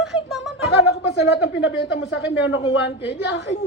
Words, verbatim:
Bakit naman? Akala ko ba sa lahat ng pinabenta mo sa akin, meron akong one K? Di akin